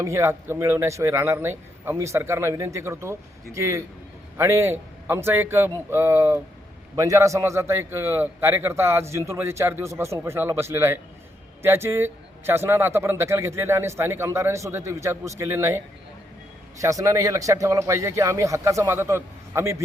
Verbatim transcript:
आम्ही हे हक्क मिळवण्याशिवाय राहणार नाही। आम्ही सरकारला विनंती करतो की आणि आमचा एक बंजारा समाजाचा एक कार्यकर्ता आज जिंतूरमध्ये चार दिवसापासून उपोषणाला बसलेला आहे। त्याची शासनाने आतापर्यंत दखल घेतलेली आणि स्थानिक आमदारांनी सुद्धा ते विचारपूस केलेली नाही। शासनाने हे लक्षात ठेवायला पाहिजे की आम्ही हक्काचं मागत आहोत। आम्ही